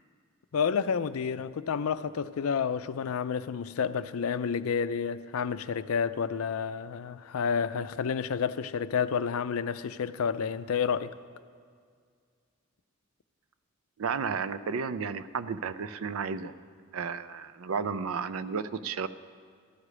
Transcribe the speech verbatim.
بقول لك يا مدير، انا كنت عمال اخطط كده واشوف انا هعمل ايه في المستقبل في الايام اللي جايه ديت. هعمل شركات ولا ه- هخليني شغال في الشركات، ولا هعمل لنفسي شركه، ولا ايه؟ انت ايه رايك؟ لا، انا انا تقريبا يعني محدد الاهداف اللي انا عايزها. آه، انا بعد ما انا دلوقتي كنت شغال